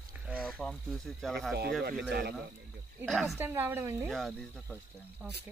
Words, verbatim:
Form చూసి చాలా హ్యాపీగా ఫీల్ అయ్యాను. ఇది ఫస్ట్ టైం రావడం అండి? Yeah, this is the first time. Okay.